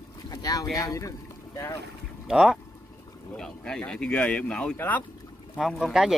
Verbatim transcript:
Chào, chào. Chào. Đó. Cái gì vậy thì ghê vậy ông nội. Cá lóc. Không, con cá gì?